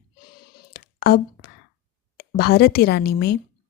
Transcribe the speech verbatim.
अब भारत ईरानी में